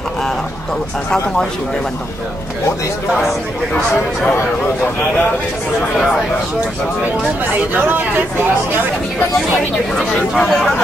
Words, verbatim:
誒道誒交通安全嘅運動。我哋嚟咗咯，即係